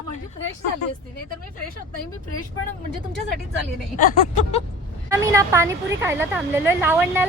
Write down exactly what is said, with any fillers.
म्हणजे फ्रेश झाली असती, नाही तर मी फ्रेश होत नाही. मी फ्रेश पण म्हणजे तुमच्यासाठीच झाली नाही. आम्ही ना पाणीपुरी खायला थांबलेलो आहे लावण्याला.